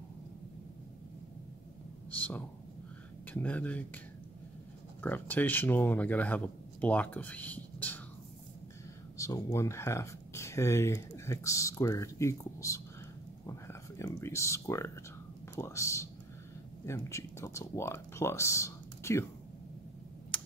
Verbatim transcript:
So kinetic, gravitational, and I gotta have a block of heat. So one half k x squared equals one half mv squared plus mg delta y plus q.